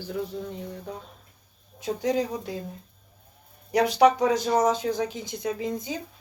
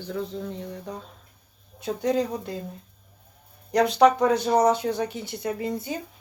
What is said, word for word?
Зрозуміли, так? чотири години. Я вже так переживала, що закінчиться бензин.